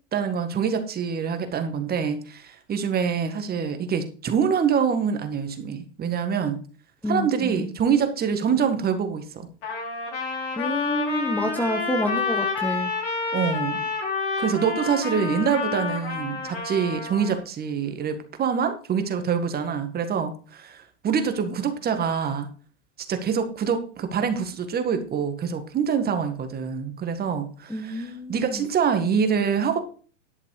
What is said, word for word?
하겠다는 건 종이 잡지를 하겠다는 건데 요즘에 사실 이게 좋은 환경은 아니에요, 요즘이. 왜냐하면 음, 사람들이 음. 종이 잡지를 점점 덜 보고 있어. 음, 맞아. 그거 맞는 것 같아. 어. 그래서 너도 사실은 옛날보다는 잡지, 종이 잡지를 포함한 종이책을 덜 보잖아. 그래서 우리도 좀 구독자가 진짜 계속 구독, 그 발행 부수도 줄고 있고 계속 힘든 상황이거든. 그래서 네가 음, 진짜 이 일을 하고